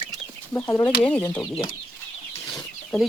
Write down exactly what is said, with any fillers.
ಬಾ ಅದರೊಳಗೆ ಏನಿದೆ ಅಂತ ಹೋಗಿದೆ ಕಲಿ